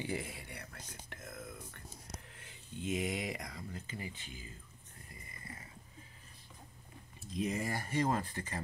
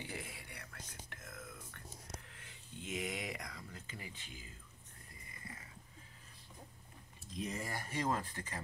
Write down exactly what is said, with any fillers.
Yeah, there, my good dog. Yeah, I'm looking at you. Yeah. Yeah, who wants to come